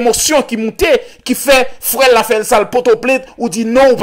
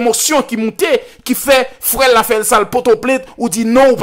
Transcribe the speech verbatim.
émotion qui montait, qui fait frère la fait ça le poteau plainte ou dit non.